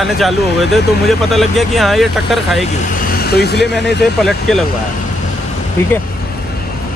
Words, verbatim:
आने चालू हो गए थे तो मुझे पता लग गया कि हाँ ये टक्कर खाएगी, तो इसलिए मैंने इसे पलट के लगवाया। ठीक है,